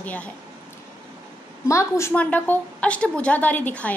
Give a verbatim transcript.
गया है। माँ कूष्मांडा को अष्टभुजाधारी दिखाया